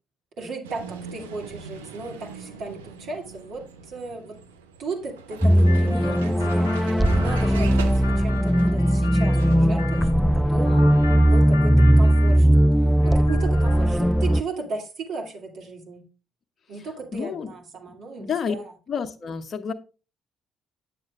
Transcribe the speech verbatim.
Жить так, как ты хочешь жить, но так всегда не получается. Вот, э, вот тут ты ты такой пример, где надо жертвовать чем-то, надо сейчас уже жертвовать, чтобы потом был какой-то комфорт, что ну, как не только комфорт, чтобы ты чего-то достигла вообще в этой жизни. Не только ты Ну одна сама, но и у да, я тебя. согласна, согла